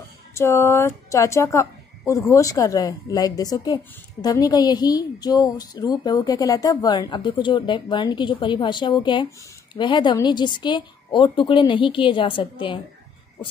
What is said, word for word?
चाचा का उद्घोष कर रहा है, लाइक दिस। ओके, ध्वनि का यही जो रूप है वो क्या कहलाता है? वर्ण। अब देखो जो वर्ण की जो परिभाषा है वो क्या है? वह ध्वनि जिसके और टुकड़े नहीं किए जा सकते हैं